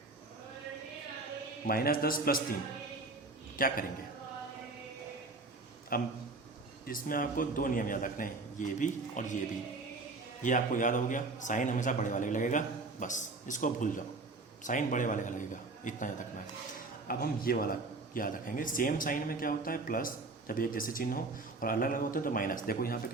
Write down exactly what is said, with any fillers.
Minus दस plus तीन क्या करेंगे? अब इसमें आपको दो नियम याद रखने हैं, ये भी और ये भी। ये आपको याद हो गया, साइन हमेशा बड़े वाले का लगेगा, बस इसको भूल जाओ, साइन बड़े वाले का लगेगा, इतना याद रखना है। अब हम ये वाला याद रखेंगे, सेम साइन में क्या होता है प्लस, जब एक जैसे चिन्ह हो और अलग अलग होते हैं तो माइनस। देखो यहाँ पे